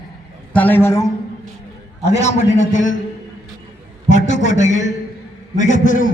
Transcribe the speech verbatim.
தலைவரும் அதிராம்பட்டினத்தில் பட்டுக்கோட்டையில் மிக பெரும்